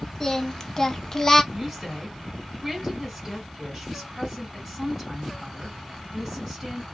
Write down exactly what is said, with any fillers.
in the class. You say, granted this death wish was present at some time or other in a substantial